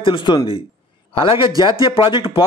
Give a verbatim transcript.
తెలుస్తోంది. అలాగే జాతీయ ప్రాజెక్టు